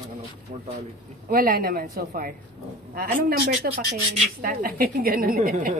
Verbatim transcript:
ano, mortality? Wala naman so far. Uh, anong number to? Pakilista? Ganun eh.